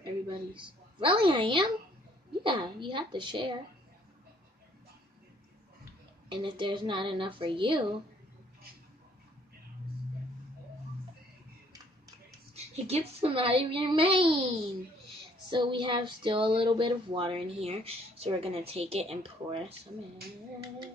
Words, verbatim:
everybody's. Really, I am? Yeah, you have to share. And if there's not enough for you, get some out of your main. So we have still a little bit of water in here. So we're going to take it and pour some in.